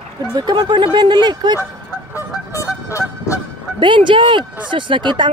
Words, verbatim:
Good boy. Come on, for na Ben, dali. Quick. Ben, Jake! Sus, nakita ang